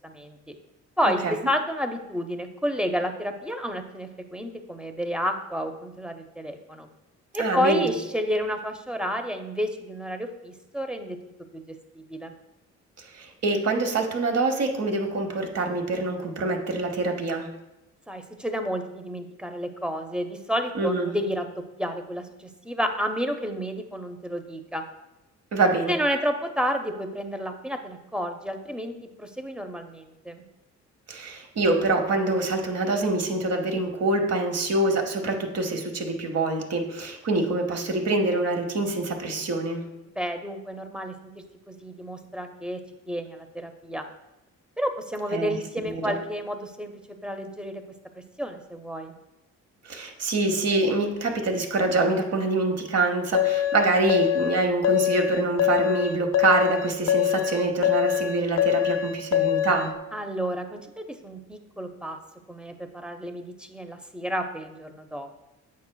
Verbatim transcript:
Poi, se Okay. salta un'abitudine, collega la terapia a un'azione frequente come bere acqua o controllare il telefono. E Ah, poi vedi. scegliere una fascia oraria invece di un orario fisso rende tutto più gestibile. E quando salto una dose, come devo comportarmi per non compromettere la terapia? Sai, succede a molti di dimenticare le cose, di solito non Mh, devi raddoppiare quella successiva a meno che il medico non te lo dica. va Se non bene. è troppo tardi puoi prenderla appena te ne accorgi, altrimenti prosegui normalmente. Io però quando salto una dose mi sento davvero in colpa e ansiosa, soprattutto se succede più volte. Quindi come posso riprendere una routine senza pressione? Beh, dunque è normale sentirsi così, dimostra che ci tieni alla terapia. Però possiamo vedere Eh, insieme spero. qualche modo semplice per alleggerire questa pressione, se vuoi. Sì, sì, mi capita di scoraggiarmi dopo una dimenticanza. Magari mi hai un consiglio per non farmi bloccare da queste sensazioni e tornare a seguire la terapia con più serenità? Allora, concentrati su un piccolo passo, come preparare le medicine la sera per il giorno dopo.